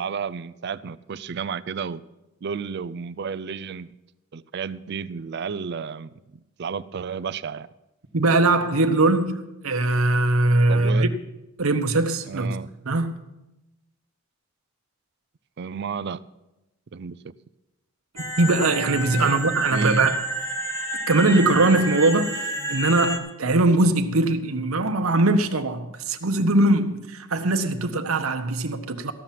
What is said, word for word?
بلعبها من ساعة ما تخش جامعة كده، ولول وموبايل ليجند الحاجات دي العيال آه، بتلعبها بطريقة بشعة يعني. بلعب كتير لول. طب آه... وإيه؟ ريمبو ستة لو آه تسمعها. ما لا ريمبو ستة. في بقى يعني بز... انا انا إيه؟ بقى كمان اللي كرهني في الموضوع ده ان انا تقريبا جزء كبير، ما ما بعممش طبعا، بس جزء كبير منهم عارف الناس اللي بتفضل قاعده على البي سي ما بتطلع